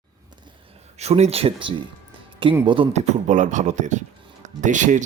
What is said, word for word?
সুনীল ছেত্রী কিংবদন্তি ফুটবলার ভারতের, দেশের